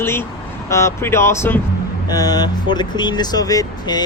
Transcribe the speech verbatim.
Really uh, pretty awesome uh, for the cleanness of it. And